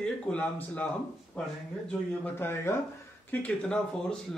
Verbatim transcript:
ये coulombs law हम पढ़ेंगे जो ये बताएगा कि कितना फोर्स